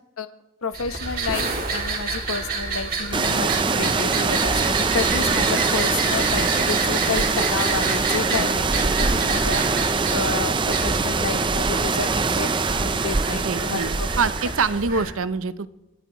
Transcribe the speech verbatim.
अ, professional life आणि माझी personal life ही मला कशी वेगळी वाटायची आणि कधीच माझ्या पर्सनल लाईफमध्ये जो काही तणाव आहे, जे काही मी अ, प्रोफेशनल लाईफमध्ये त्याचं डिसिजन घेत नाही. हां, ती चांगली गोष्ट आहे म्हणजे तू